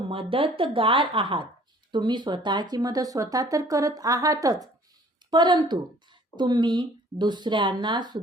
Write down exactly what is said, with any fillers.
मदतगार आहात. तुम्ही स्वतःची मदत स्वतः तर करत आहातच, परंतु तुम्ही दुसऱ्यांना